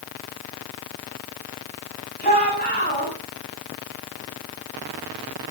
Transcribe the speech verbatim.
Come out!